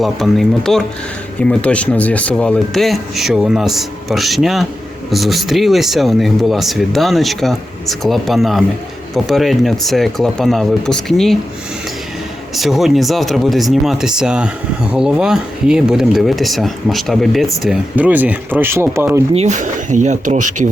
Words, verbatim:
клапанний мотор, і ми точно з'ясували те, що у нас поршня зустрілися, у них була свіданочка з клапанами. Попередньо це клапана випускні. Сьогодні-завтра буде зніматися голова і будемо дивитися масштаби бедствия. Друзі, пройшло пару днів, я трошки